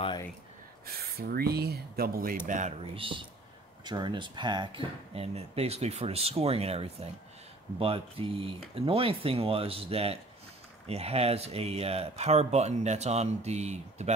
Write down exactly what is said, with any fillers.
buy three double A batteries, which are in this pack, and basically for the scoring and everything. But the annoying thing was that it has a uh, power button that's on the, the